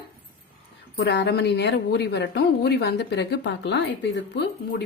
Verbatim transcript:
ஒரு அரை மணி நேரம் ஊறி வரட்டும். ஊறி வந்த பிறகு பார்க்கலாம். இப்ப இதுக்கு மூடி